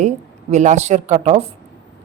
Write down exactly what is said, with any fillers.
we last year cut off